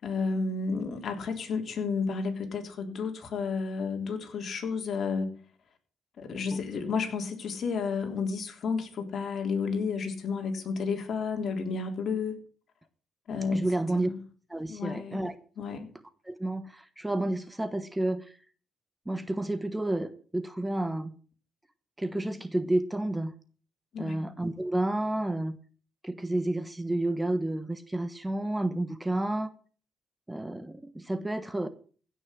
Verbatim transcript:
Hem, après tu tu me parlais peut-être d'autres, heu, d'autres choses, heu heu, je sais moi je pensais, tu sais, heu, on dit souvent qu'il faut pas aller au lit, heu, justement avec son téléphone, lumière bleue, heu, Je et voulais rebondir cetera. sur ça aussi, ouais. Ouais, Ouais, ouais, ouais. complètement. Je voulais rebondir sur ça parce que moi, je te conseille plutôt, heu, de trouver un quelque chose qui te détende, heu, Ouais. un bon bain, heu, quelques exercices de yoga ou de respiration, un bon bouquin. Heu, ça peut être, heu